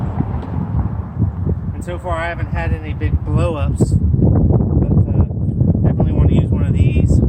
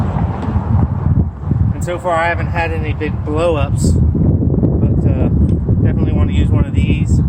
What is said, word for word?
And so far I haven't had any big blow-ups, but uh, definitely want to use one of these.